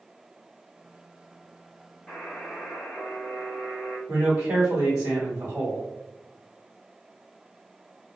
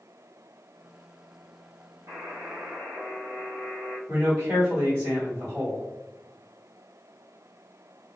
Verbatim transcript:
Renault carefully examined the hole.